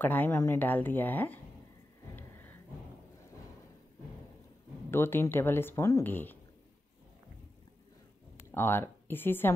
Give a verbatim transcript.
कढ़ाई में हमने डाल दिया है दो तीन टेबल स्पून घी और इसी से हम